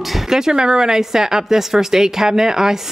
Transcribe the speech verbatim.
You guys remember when I set up this first aid cabinet? I